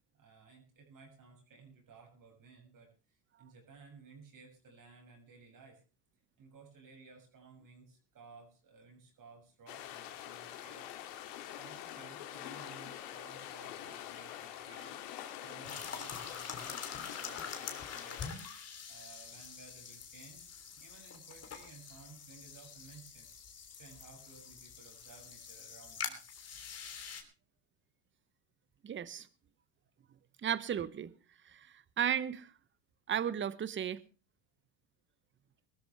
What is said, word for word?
Uh, it, it might sound strange to talk about wind, but in Japan, wind shapes the land and daily life. In coastal areas, strong winds carves, uh, wind carves rocks into smooth shapes. In cities, wind means strong clouds and rain and sleet. In rural areas, wind means wild beasts near uh, when weather will change. Even in poetry and songs, wind is often mentioned, showing how closely people observe nature around them. Yes, absolutely. And I would love to say